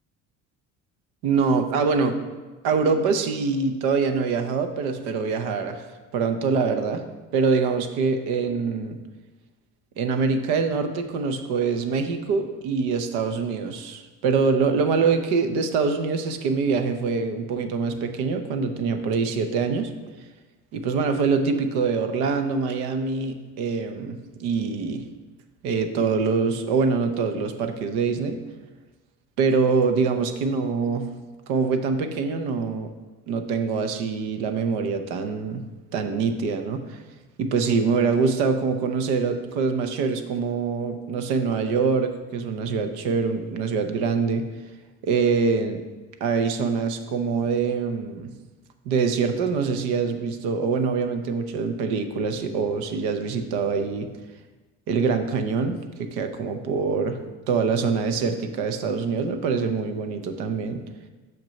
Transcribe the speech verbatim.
No, ah, bueno, a Europa sí todavía no he viajado, pero espero viajar pronto, la verdad. Pero digamos que en, en América del Norte conozco es México y Estados Unidos. Pero lo, lo malo de, que, de Estados Unidos es que mi viaje fue un poquito más pequeño, cuando tenía por ahí siete años. Y pues bueno, fue lo típico de Orlando, Miami em, y eh, todos los, o bueno, no todos los parques de Disney. Pero digamos que no, como fue tan pequeño, no, no tengo así la memoria tan, tan nítida, ¿no? Y pues sí, me hubiera gustado como conocer cosas más chéveres como, no sé, Nueva York, que es una ciudad chévere, una ciudad grande. Eh, hay zonas como de, mm, de desiertos, no sé si has visto, o bueno, obviamente muchas películas, y- o si ya has visitado ahí el Gran Cañón, que queda como por toda la zona desértica de Estados Unidos, me parece muy bonito también.